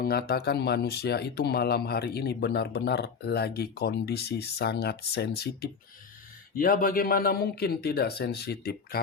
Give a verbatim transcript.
mengatakan manusia itu malam hari ini benar-benar lagi kondisi sangat sensitif. Ya, bagaimana mungkin tidak sensitif?